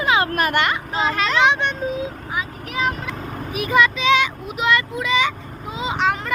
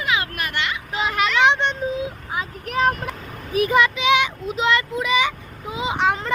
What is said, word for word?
আপনারা তো হ্যালো বন্ধু, আজকে আমরা দীঘাতে উদয়পুরে তো আমরা